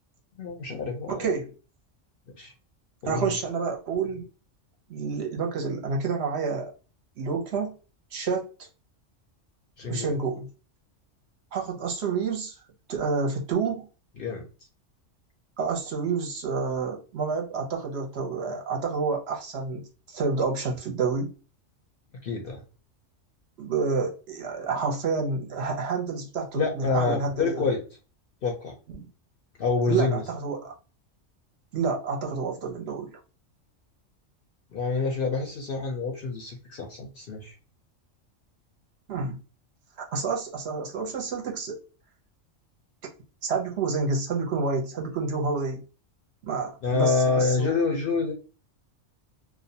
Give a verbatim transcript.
مش عارف بقى. اوكي ماشي. هخش انا بقى بقول المركز اللي انا كده معايا لوكا تشات وشنجون. هاخد استر ريفز في التو. جامد. استر ريفز مرعب، اعتقد اعتقد هو احسن ثيرد اوبشن في الدوري اكيد. حرفيا هاندلز بتاعته لا ديريك وايت اتوقع او لا اعتقد هو لا اعتقد هو افضل من دول يعني. ماشي بحس صراحه ان اوبشنز السلتكس احسن بس ماشي. امم اصل اصل اصل اوبشن السلتكس ساعات بيكون زنجز، ساعات بيكون وايت، ساعات بيكون جو هوليدي ما بس بس جو جو